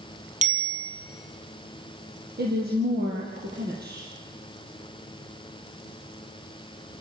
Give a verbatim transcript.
It is more to finish.